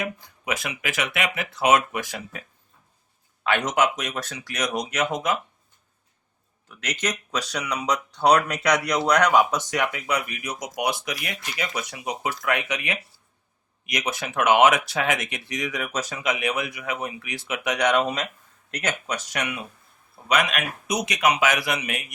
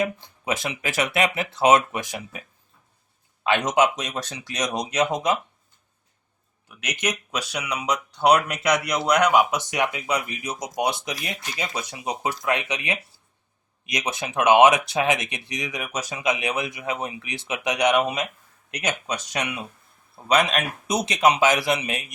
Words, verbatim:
Question पे चलते हैं, अपने थर्ड क्वेश्चन पे। आई होप आपको ये क्वेश्चन क्लियर हो गया होगा। तो देखिए क्वेश्चन नंबर थर्ड में क्या दिया हुआ है, वापस से आप एक बार वीडियो को पॉज करिए, ठीक है, क्वेश्चन को खुद ट्राई करिए। ये क्वेश्चन थोड़ा और अच्छा है, देखिए धीरे धीरे क्वेश्चन का लेवल जो है वो इंक्रीज करता जा रहा हूं मैं, ठीक है। क्वेश्चन वन एंड टू के कंपैरिजन में